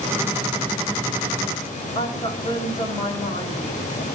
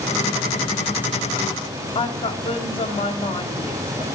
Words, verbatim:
After irgendwann mal mal.